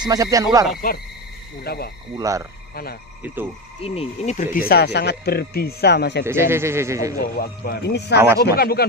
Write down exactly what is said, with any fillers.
Mas Septian, ular. Ular. Mana? Itu. Ini, ini berbisa, sangat berbisa Mas Septian. Ini sangat. Oh, bukan, bukan.